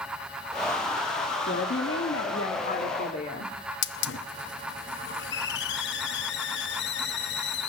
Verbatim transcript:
Grabe na yun. Nakakalit ka ba yan?